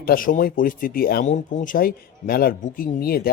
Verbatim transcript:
একটা সময় পরিস্থিতি এমন পৌঁছায় মেলার বুকিং নিয়ে